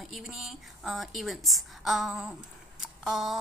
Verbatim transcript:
evening uh, events. Um, uh,